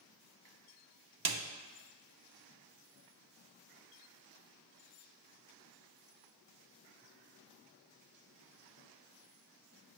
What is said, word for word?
(no speech)